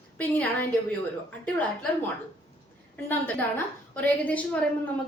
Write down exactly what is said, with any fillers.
അപ്പൊ ഇങ്ങനെയാണ് അതിന്റെ ഉപയോഗം വരും. അടിപൊളിയായിട്ടുള്ള ഒരു മോഡൽ. രണ്ടാമത്തെ ഇതാണ് ഒരു ഏകദേശം പറയുമ്പോൾ നമുക്ക്